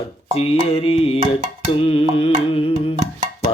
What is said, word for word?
பற்றியறியட்டும்